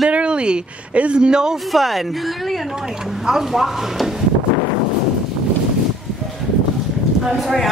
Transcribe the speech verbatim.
Literally, it's no fun. You're literally annoying. I was walking. I'm sorry.